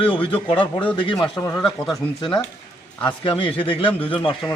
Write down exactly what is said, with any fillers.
অভিযোগ করার পরেও দেখি মাস্টারমশাইরা কথা শুনছে না। আজকে আমি এসে দেখলাম দুইজন মাস্টারমশাই